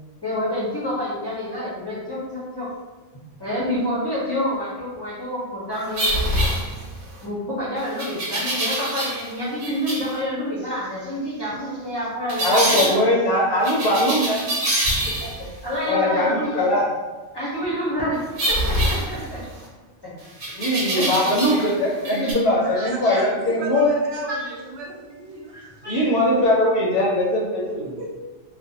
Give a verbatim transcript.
Kêu ở trên chiếc đó mà gia đình đó bên trước trước trước đấy thì phone biết chưa ngoài chỗ ngoài chỗ một trăm một bức ảnh là nó bị cái như thế không phải nhà đi đi đâu đây nó bị sao để xin chiếc nhà không xe hay là ôi đã đã lúc vào lúc đấy là chẳng lúc rồi đó anh cứ biết lúc đó đi gì mà có lúc rồi đấy anh cứ bảo sẽ đến quay cái môi ít mà lúc ra đâu bị ra để